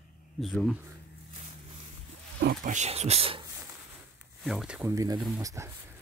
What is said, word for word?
Zoom. Opa, și sus. Ia uite cum vine drumul ăsta.